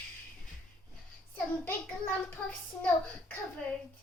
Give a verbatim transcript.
Some big lump of snow covered